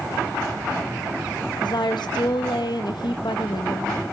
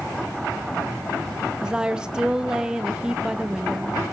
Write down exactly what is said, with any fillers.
Desire still lay in the heap by the window.